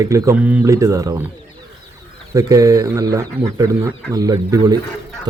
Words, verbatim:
ഇതിൽ കംപ്ലീറ്റ് താറാവാണ്. ഇതൊക്കെ നല്ല മുട്ടയിടുന്ന നല്ല അടിപൊളി